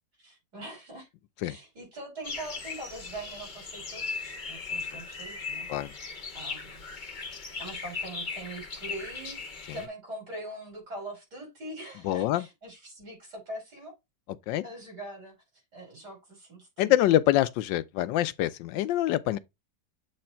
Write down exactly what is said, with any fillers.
Sim, E tu tem tal tem talvez ganho, eu não passei todos, não sei os anos todos, né. claro. Ah, ah, mas pronto, tenho tenho ido por aí. Sim. Também comprei um do Call of Duty, Boa, mas percebi que sou péssima ok. a jogar, eh, jogos assim de Ainda não tiro. lhe apanhaste o jeito, vai, não és péssima, ainda não lhe apanha